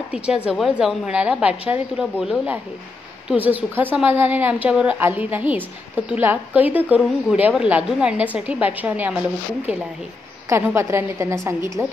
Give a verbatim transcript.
तिच्या जवळ जाऊन म्हणाला, बादशाहने तुला बोलवलं आहे. तू जर सुखासमाधानाने आमच्याबरोबर आली नाहीस तर तुला कैद करून घोड्यावर लादून आणण्यासाठी बादशाहने आम्हाला हुकूम केला आहे. कान्होपात्राने त्यांना सांगितलं,